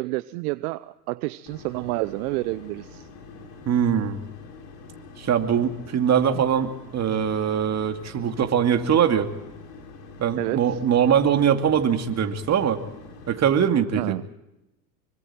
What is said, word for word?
verebilirsin ya da ateş için sana malzeme verebiliriz. Hmm. Ya bu filmlerde falan eee çubukla falan yakıyorlar ya. Ben Evet. no- normalde onu yapamadığım için demiştim ama yakabilir miyim peki? Ha.